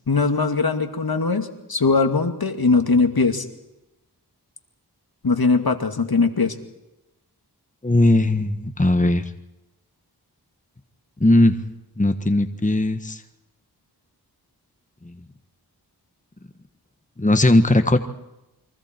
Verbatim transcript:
No es más grande que una nuez, sube al monte y no tiene pies. No tiene patas, no tiene pies. Eh, a ver. Mm, no tiene pies. Eh, No sé, un caracol.